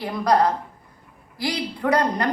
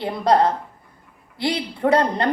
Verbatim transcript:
ಎಂಬ ಈ ದೃಢ ನಂಬಿಕೆ